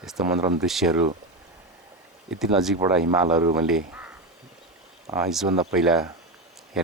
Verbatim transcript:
यस्तो मनोरम दृश्यहरू यति नजिकबाट हिमालहरू मैले यसभन्दा पहिला